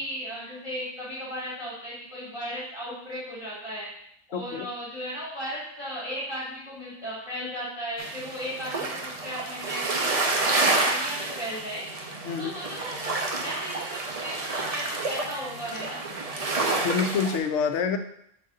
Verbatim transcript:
कि अ, जैसे कभी-कभार ऐसा होता है कि कोई वायरस आउटब्रेक हो जाता है और ओके। अ, जो है ना वो वायरस एक आदमी को मिल अ, फैल जाता है, फिर वो एक आदमी से दूसरे आदमी में, फिर वो पूरी दुनिया में फैल जाए। तो हुँ। मुझे ना मैं ये सोचती हूँ कि उस समय पे कैसा होगा मेरा? बिल्कुल सही बात है। अगर